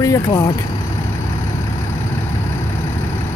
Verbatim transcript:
Three o'clock.